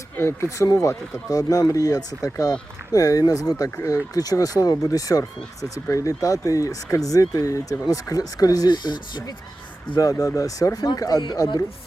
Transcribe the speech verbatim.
підсумувати. Тобто одна мрія це така, ну я її назву так, ключове слово буде серфінг. Це типу і літати, і скользити, і типу, ну скользі. Да, да, да, серфінг, а, а друг...